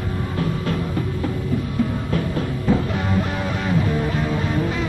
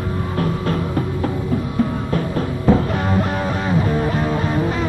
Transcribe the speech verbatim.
(no speech)